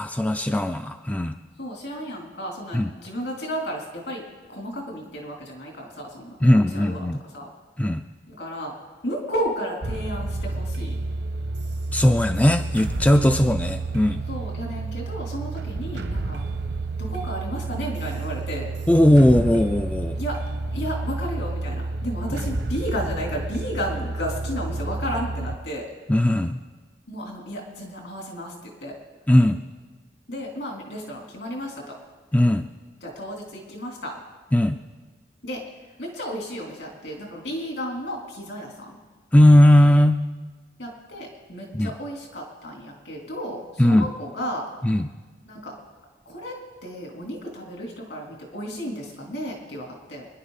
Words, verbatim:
あ、そら知らんわな。うん。そう知らんやんか。そんな、うん、自分が違うからやっぱり細かく見てるわけじゃないからさ、その大きさとかさ。うん。だから向こうから提案してほしい。そうやね。言っちゃうとそうね。うん。そうやねんけど、その時になんかどこかありますかねみたいな言われて。おお。いやいや分かるよみたいな。でも私ビーガンじゃないからビーガンが好きなお店分からんってなって。うん。もうあのいや全然合わせますって言って。うん。でまあレストラン決まりましたと。うん。じゃあ当日行きました。うん。でめっちゃ美味しいお店あって、なんかビーガンのピザ屋さん。うーん。やってめっちゃ美味しかったんやけど、うん、その子が、うん、なんかこれってお肉食べる人から見て美味しいんですかねって言われて。